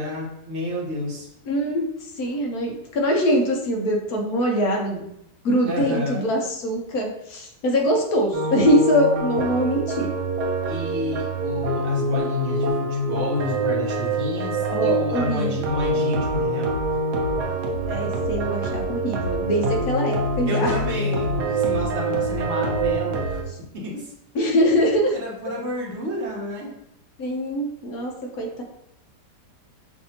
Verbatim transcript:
Meu Deus. Hum, sim, não, fica nojento assim, o dedo todo molhado, grudento do açúcar. Mas é gostoso, isso eu não vou mentir. E o, as bolinhas de futebol, os guarda-chuvinhas e o, a moedinha, moedinha de um real. Essa eu achava horrível, desde aquela época. Eu já. também, se nós dava no cinema a vela. Isso. Era pura gordura, né? Sim, nossa, coitada.